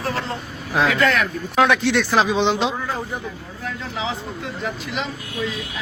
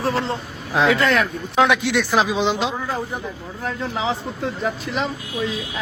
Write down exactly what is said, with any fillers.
এটাই আর কি। কি দেখছেন আপনি বলেন তো? ঘটনাটা ওই যে নামাজ পড়তে যাচ্ছিলাম, ওই